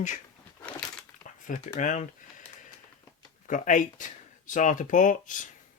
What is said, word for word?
Flip it round. We've got eight SATA ports,